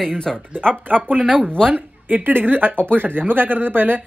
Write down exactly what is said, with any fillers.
Insert, अब आपको लेना है one eighty degree opposite strategy. हम लोग क्या करते थे पहले,